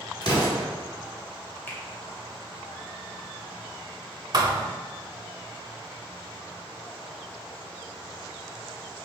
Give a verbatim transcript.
(no speech)